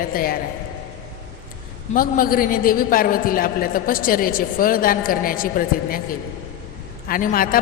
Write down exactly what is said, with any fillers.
तयार आहे. मग मगरीने देवी पार्वतीला आपल्या तपश्चर्येचे फळ दान करण्याची प्रतिज्ञा केली आणि माता